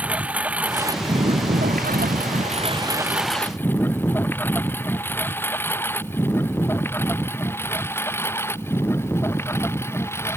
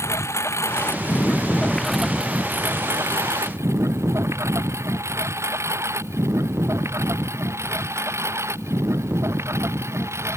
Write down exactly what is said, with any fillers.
(no speech)